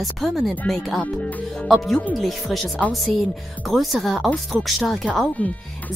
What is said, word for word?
als Permanent Make-up. Ob jugendlich frisches Aussehen, größere, ausdrucksstarke Augen,